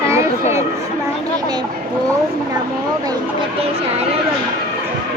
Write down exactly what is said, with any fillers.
ఓం నమో వెంకటేశాయ.